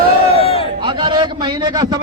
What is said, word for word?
अगर एक महीने का समय